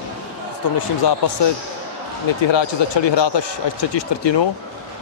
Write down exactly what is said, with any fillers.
V tom dnešním zápase mě ty hráči začali hrát až, až třetí čtvrtinu.